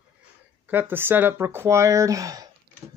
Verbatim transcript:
Got the setup required.